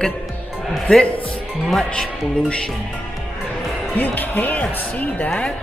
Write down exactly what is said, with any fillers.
With this much pollution, you can't see that.